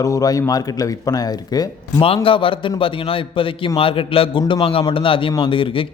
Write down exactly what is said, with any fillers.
அறுபது ரூபாயும் மார்க்கெட்டில் விற்பனை ஆயிருக்கு. மாங்காய் வரத்துன்னு பார்த்தீங்கன்னா இப்போதைக்கு மார்க்கெட்டில் குண்டு மாங்காய் மட்டும்தான் அதிகமாக வந்து இருக்குது.